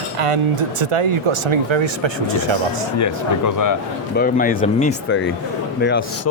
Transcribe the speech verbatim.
And today you've got something very special to yes. show us. Yes, because uh, Burma is a mystery. There are so